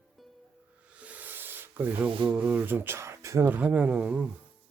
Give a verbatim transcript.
그러니까 이런 거를 좀 잘 표현을 하면은